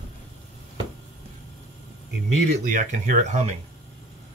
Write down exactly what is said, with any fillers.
Immediately I can hear it humming.